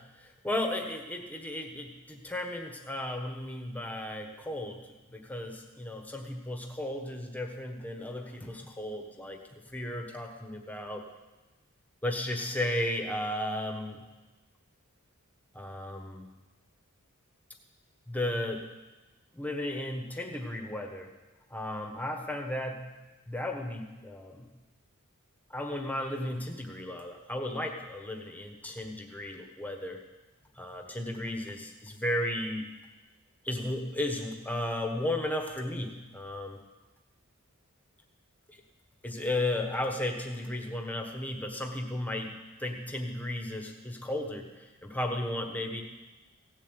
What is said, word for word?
Well, it it, it, it, it determines uh, what you mean by cold because you know some people's cold is different than other people's cold. Like if we are talking about, let's just say, um, um, the living in ten degree weather, um, I found that that would be. Um, I wouldn't mind living in ten degree weather. I would like uh, living in ten degree weather. Uh, ten degrees is, is very is is uh, warm enough for me. Um, it's uh, I would say ten degrees is warm enough for me, but some people might think ten degrees is, is colder and probably want maybe